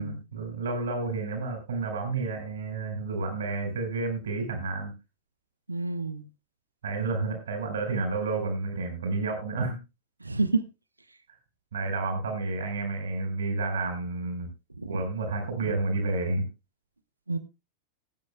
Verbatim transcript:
lâu lâu thì nếu mà không đá bóng thì lại rủ bạn bè chơi game tí chẳng hạn. Ừ. Đấy, đấy bọn tớ thì là lâu lâu còn thì còn đi nhậu nữa. Này đá bóng xong thì anh em lại đi ra làm uống một hai cốc bia mà đi về. Ừ.